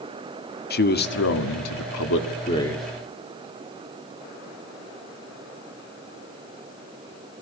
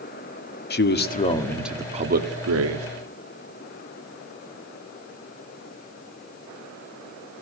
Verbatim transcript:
She was thrown into the public grave.